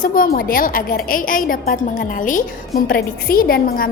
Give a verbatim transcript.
sebuah model agar A I dapat mengenali, memprediksi, dan mengambil